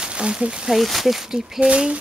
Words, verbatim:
I think I paid fifty p.